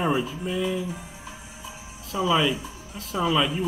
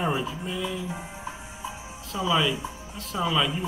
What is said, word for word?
marriage, man. Sound like that sound like you